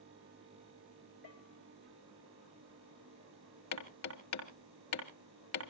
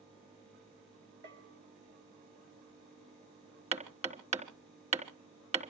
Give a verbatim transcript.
(no speech)